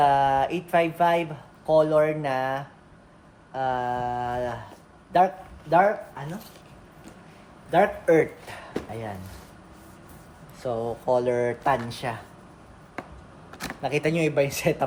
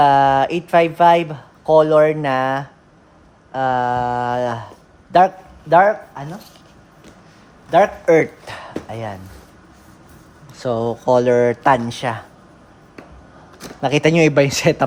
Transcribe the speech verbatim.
Uh, eight fifty-five color na uh, dark dark ano? Dark earth. Ayan. So color tan siya. Nakita niyo iba yung setup